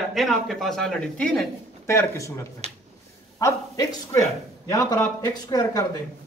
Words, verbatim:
N आपके पास already तीन है पेयर की सूरत में। अब एक्स स्क्वायर यहां पर आप एक्स स्क्वायर कर दें